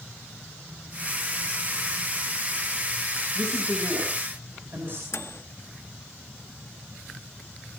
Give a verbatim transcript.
This is the war and the